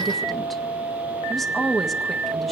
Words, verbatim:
diffident. He was always quick and